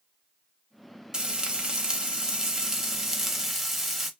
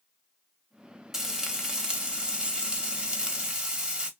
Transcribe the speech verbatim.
(no speech)